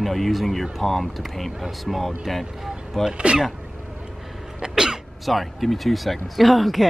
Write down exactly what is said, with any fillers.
you know, using your palm to paint a small dent. But yeah. Sorry, give me two seconds. Okay.